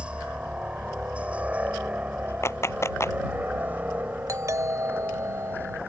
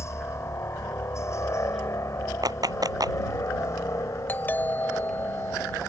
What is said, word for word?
(no speech)